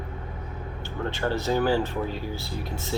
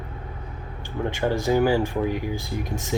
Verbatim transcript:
I'm going to try to zoom in for you here so you can see.